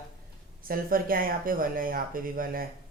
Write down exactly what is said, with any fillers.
sulphur क्या है यहाँ पे वन है, यहाँ पे भी वन है,